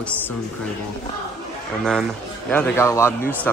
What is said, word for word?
Looks so incredible. And then, yeah, they got a lot of new stuff.